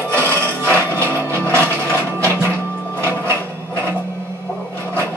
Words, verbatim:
(no speech)